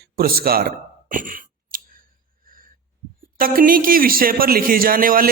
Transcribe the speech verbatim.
पुरस्कार। तकनीकी विषय पर लिखे जाने वाले